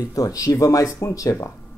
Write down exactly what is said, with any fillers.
viitor. Și vă mai spun ceva.